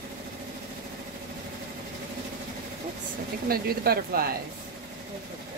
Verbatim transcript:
Oops, I think I'm going to do the butterflies.